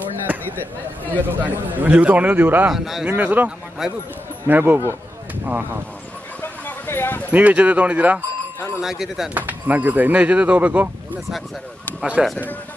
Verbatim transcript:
ನೀವು ತೊಗೊಂಡಿರೋದು ಇವರಾ? ನಿಮ್ಮ ಹೆಸರು? ಮೆಹಬೂಬು. ಹಾಂ ಹಾಂ ಹಾಂ. ನೀವು ಎಷ್ಟು ಜೊತೆ ತೊಗೊಂಡಿದ್ದೀರಾ? ನಾಲ್ಕು ಜೊತೆ. ನಾಲ್ಕು ಜೊತೆ. ಇನ್ನೂ ಎಷ್ಟು ಜೊತೆ ತೊಗೋಬೇಕು? ಅಷ್ಟೇ.